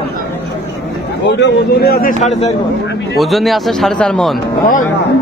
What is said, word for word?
ওজনে আছে সাড়ে চার মন। ওজনে আছে সাড়ে চার মন।